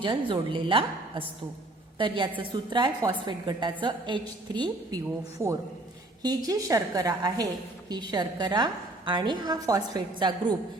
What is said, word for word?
Oxygen जोडलेला असतो. तर याचं सूत्र आहे फॉस्फेट गटाचं H three P O four. ही जी शर्करा आहे ही शर्करा आणि हा फॉस्फेटचा ग्रुप